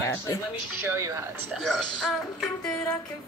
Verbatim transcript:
Actually, let me show you how it's done. Yes. I think that I can